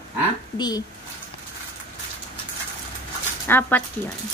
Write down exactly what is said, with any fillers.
Ha? D. Apat yan.